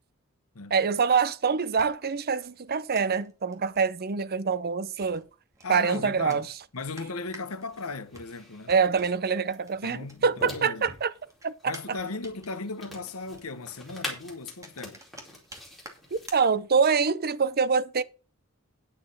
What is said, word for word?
né? É, eu só não acho tão bizarro porque a gente faz isso com café, né? Toma um cafezinho depois do almoço, Ah, não, quarenta não. graus. Mas eu nunca levei café pra praia, por exemplo, né? É, eu também nunca levei café pra praia. Então, então beleza. Mas tu tá vindo, tu tá vindo para passar o quê? Uma semana, duas? Quanto tempo? Então, tô entre porque eu vou ter